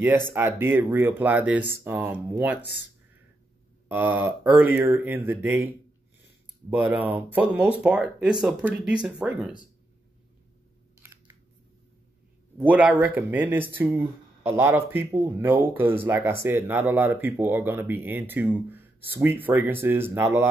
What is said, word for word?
Yes, I did reapply this um, once uh, earlier in the day. But um, for the most part, it's a pretty decent fragrance. Would I recommend this to a lot of people? No, because like I said, not a lot of people are going to be into sweet fragrances. Not a lot.